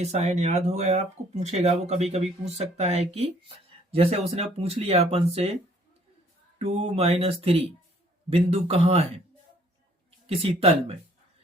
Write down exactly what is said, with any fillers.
sign याद होगा आपको, पूछेगा वो कभी कभी पूछ सकता है कि जैसे उसने पूछ लिया अपन से टू माइनस थ्री बिंदु कहाँ है किसी तल में,